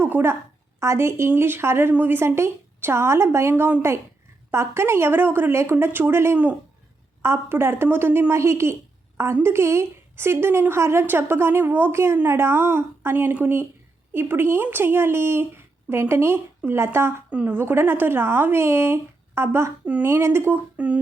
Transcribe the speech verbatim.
కూడా. అదే English horror movies అంటే చాలా భయంగా ఉంటాయి. పక్కన ఎవరో ఒకరు లేకుండా చూడలేము. అప్పుడు అర్థమవుతుంది మహీకి. అందుకే సిద్ధు నేను హర్రర్ చెప్పగానే ఓకే అన్నాడా అని అనుకుని ఇప్పుడు ఏం చెయ్యాలి? వెంటనే లత నువ్వు కూడా నాతో రావే. అబ్బా నేనెందుకు,